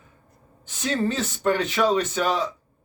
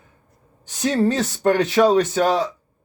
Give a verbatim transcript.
Сім міст сперечалися